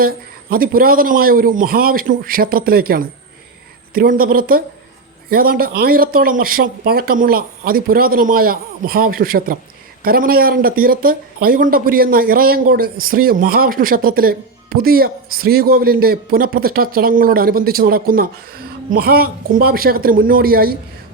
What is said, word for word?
അതിപുരാതനമായ ഒരു മഹാവിഷ്ണു ക്ഷേത്രത്തിലേക്കാണ്. തിരുവനന്തപുരത്ത് ഏതാണ്ട് ആയിരത്തോളം വർഷം പഴക്കമുള്ള അതിപുരാതനമായ മഹാവിഷ്ണു ക്ഷേത്രം. കരമനയാറിൻ്റെ തീരത്ത് വൈകുണ്ഠപുരി എന്ന ഇറയങ്കോട് ശ്രീ മഹാവിഷ്ണു ക്ഷേത്രത്തിലെ പുതിയ ശ്രീകോവിലിൻ്റെ പുനഃപ്രതിഷ്ഠാ ചടങ്ങുകളോടനുബന്ധിച്ച് നടക്കുന്ന മഹാകുംഭാഭിഷേകത്തിന് മുന്നോടിയായി